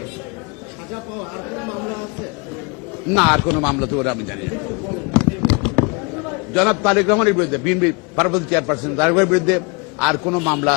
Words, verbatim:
না, আর কোনো মামলা তো আমি জানি না। জনাব তারেক রহমানের বিরুদ্ধে, বিএনপি পার্বতী চেয়ারপারসন তারেক রহমানের বিরুদ্ধে আর কোনো মামলা